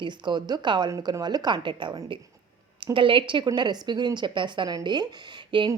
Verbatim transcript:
తీసుకోవద్దు. కావాలనుకున్న వాళ్ళు కాంటాక్ట్ అవ్వండి. ఇంకా లేట్ చేయకుండా రెసిపీ గురించి చెప్పేస్తానండి. ఏంటి